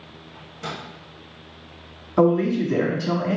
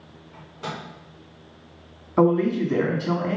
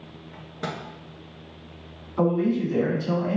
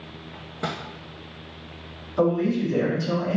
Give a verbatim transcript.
I'll leave you there until